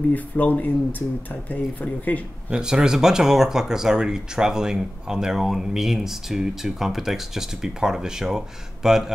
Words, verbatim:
be flown into Taipei for the occasion. So there's a bunch of overclockers already traveling on their own means to, to Computex just to be part of the show. But